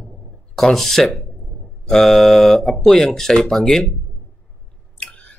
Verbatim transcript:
konsep uh, apa yang saya panggil